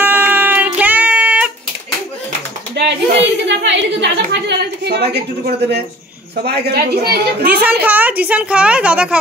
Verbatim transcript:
সবাইকে একটু করে দেবে সবাইকে জিসান খা জিসান খা দাদা খা